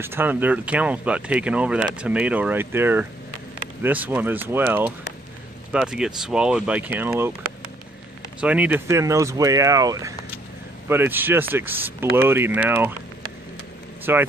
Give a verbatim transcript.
There's a ton of dirt. The camel's about taking over that tomato right there. This one as well. It's about to get swallowed by cantaloupe. So I need to thin those way out, but it's just exploding now. So I